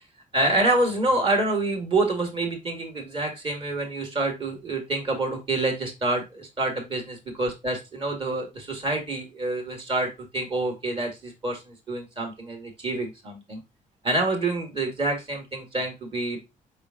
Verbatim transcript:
A- and I was, no, I don't know, we both of us may be thinking the exact same way when you start to uh, think about, okay, let's just start start a business, because that's, you know, the the society uh, will start to think, oh, okay, that's this person is doing something and achieving something. And I was doing the exact same thing, trying to be